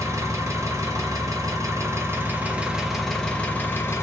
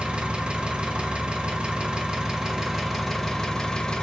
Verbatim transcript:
(no speech)